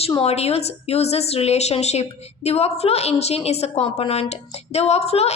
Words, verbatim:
modules uses relationship. The workflow engine is a component. The workflow